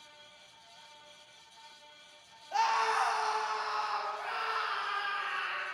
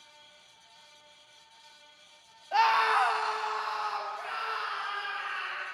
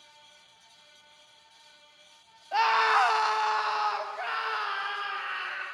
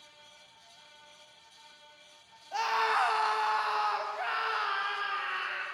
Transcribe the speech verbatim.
(no speech)